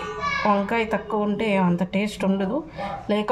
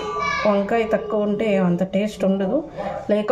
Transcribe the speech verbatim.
వంకాయ తక్కువ ఉంటే అంత టేస్ట్ ఉండదు, లేక